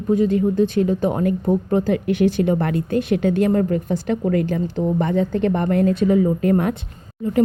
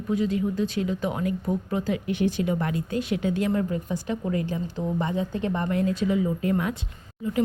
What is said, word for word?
পুজো যেহেতু ছিল তো অনেক ভোগ প্রথা এসেছিল বাড়িতে, সেটা দিয়ে আমার ব্রেকফাস্টটা করে নিলাম। তো বাজার থেকে বাবা এনেছিল লোটে মাছ। লোটে